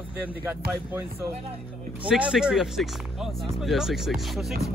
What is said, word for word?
Them they got five points, so six six. They have six. Oh, six. Yeah, six six. So six.